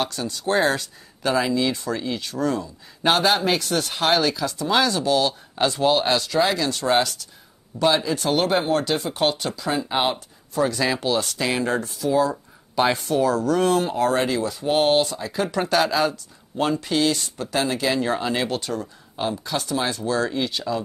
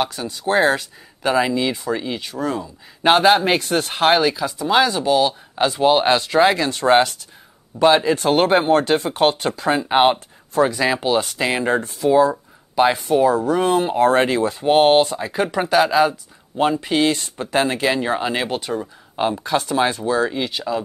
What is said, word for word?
blocks and squares that I need for each room. Now that makes this highly customizable as well as Dragon's Rest, but it's a little bit more difficult to print out, for example, a standard four by four room already with walls. I could print that as one piece, but then again, you're unable to um, customize where each of